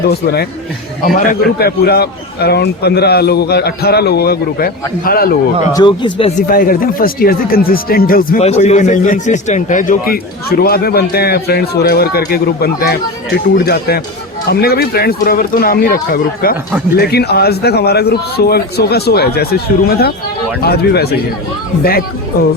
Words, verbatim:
दोस्त बनाए। हमारा ग्रुप है पूरा अराउंड पंद्रह लोगों का, अठारह लोगों का ग्रुप है। अठारह लोगों का, जो कि स्पेसिफाई करते हैं फर्स्ट ईयर से कंसिस्टेंट है, उसमें कोई नहीं है, कंसिस्टेंट है। जो कि शुरुआत में बनते हैं फ्रेंड्स फॉरएवर करके ग्रुप बनते हैं, फिर टूट जाते हैं। हमने कभी फ्रेंड्स फॉरएवर तो नाम नहीं रखा ग्रुप का, लेकिन आज तक हमारा ग्रुप सौ सौ का सौ है, जैसे शुरू में था आज भी वैसे ही है। बैक